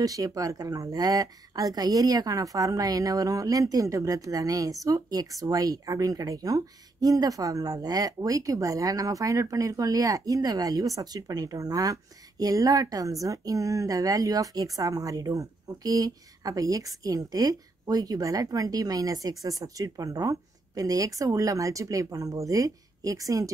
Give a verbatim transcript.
ஷேப்பாக இருக்கிறனால அதுக்கு ஏரியாக்கான ஃபார்முலா என்ன வரும்? லென்த் இன்ட்டு பிரெத் தானே. ஸோ எக்ஸ் ஒய் அப்படின்னு கிடைக்கும். இந்த ஃபார்முலாவில் ஒய்க்கு பதிலாக நம்ம ஃபைண்ட் அவுட் பண்ணியிருக்கோம் இல்லையா, இந்த வேல்யூவை சப்ஸ்டியூட் பண்ணிட்டோம்னா எல்லா டேர்ம்ஸும் இந்த வேல்யூ ஆஃப் எக்ஸாக மாறிடும். ஓகே, அப்போ எக்ஸ் இன்ட்டு ஒய்க்கு பதிலாக டுவெண்ட்டி மைனஸ் எக்ஸை சப்ஸ்டியூட் பண்ணுறோம். இப்போ இந்த எக்ஸை உள்ளே மல்டிப்ளை பண்ணும்போது எக்ஸ் இன்ட்டு